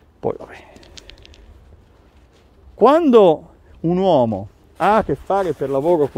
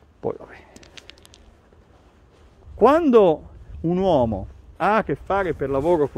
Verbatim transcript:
Poi vabbè. Quando un uomo ha a che fare per lavoro con